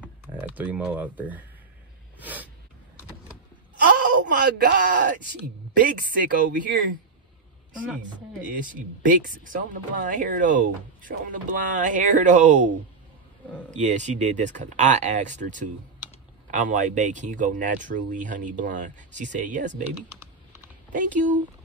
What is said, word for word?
I got three more out there. Oh my God, she big sick over here. I'm she, not sick. Yeah, she big sick. Show him the blonde hair though. Show him the blonde hair though. Uh, yeah, she did this because I asked her to. I'm like, babe, can you go naturally honey blonde? She said, yes, baby. Thank you.